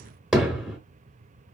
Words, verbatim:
(no speech)